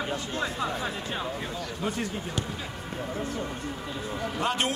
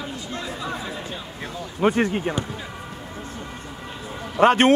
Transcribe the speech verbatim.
Nu ți-ți ghighenă. Radio